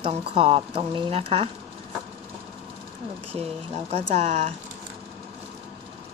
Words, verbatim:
ตรงขอบตรงนี้นะคะโอเคเราก็จะ